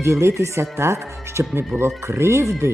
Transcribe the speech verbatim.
ділитися так, щоб не було кривди